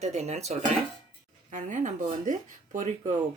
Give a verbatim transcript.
அடுத்தது என்னன்னு சொல்கிறேன். பாருங்க, நம்ம வந்து பொரி